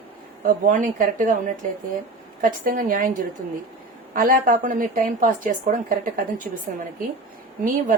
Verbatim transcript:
Bonding correct గా ఉన్నట్లయితే ఖచ్చితంగా న్యాయం జరుగుతుంది. అలా కాకుండా మీరు టైం పాస్ చేసుకోవడం కరెక్ట్ కాదని చూపిస్తుంది మనకి. మీ